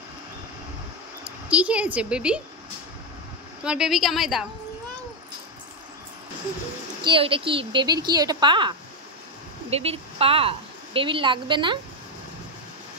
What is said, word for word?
কি খেয়েছে বেবি? তোমার বেবিকে আমায় দাও। কি ওইটা? কি বেবির? কি ওইটা পা? বেবির পা? বেবির লাগবে না?